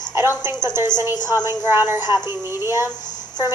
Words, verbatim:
I don't think that there's any common ground or happy medium.